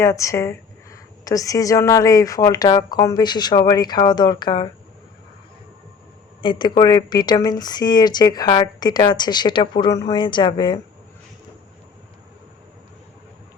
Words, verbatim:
আছে। তো সিজনাল এই ফলটা কম বেশি সবারই খাওয়া দরকার, এতে করে ভিটামিন সি এর যে ঘাটতিটা আছে সেটা পূরণ হয়ে যাবে।